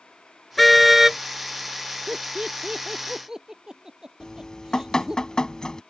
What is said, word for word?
(no speech)